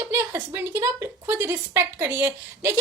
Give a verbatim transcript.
अपने हस्बैंड की ना खुद रिस्पेक्ट करिए। देखिए